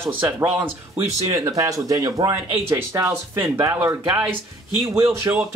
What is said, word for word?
with Seth Rollins. We've seen it in the past with Daniel Bryan, A J Styles, Finn Balor. Guys, he will show up to